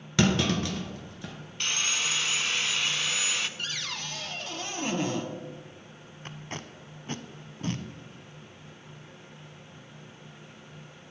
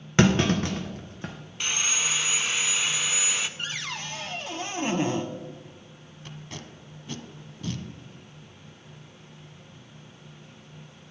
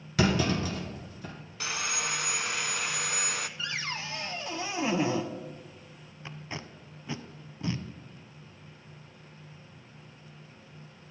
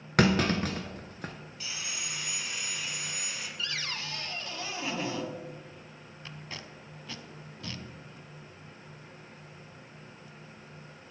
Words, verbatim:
(no speech)